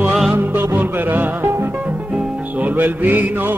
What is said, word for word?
¿Cuándo volverá? Solo el vino